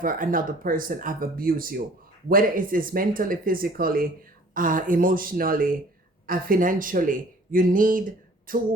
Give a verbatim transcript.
another person have abused you, whether it is mentally, physically, uh, emotionally, uh, financially. You need to